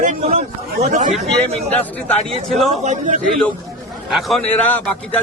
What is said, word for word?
CPM industry তাড়িয়েছিল এই লোক, এখন এরা বাকিটা